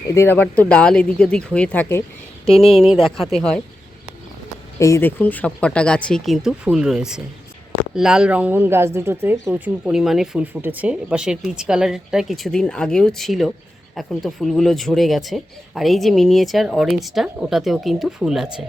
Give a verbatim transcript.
এদের আবার তো ডাল এদিক ওদিক হয়ে থাকে, টেনে এনে দেখাতে হয়। এই দেখুন সব কটা গাছেই কিন্তু ফুল রয়েছে। লাল রঙ্গন গাছ দুটোতে প্রচুর পরিমাণে ফুল ফুটেছে। এপাশের পিচ কালারটা কিছুদিন আগেও ছিল, এখন তো ফুলগুলো ঝরে গেছে। আর এই যে মিনিয়েচার অরেঞ্জটা, ওটাতেও কিন্তু ফুল আছে।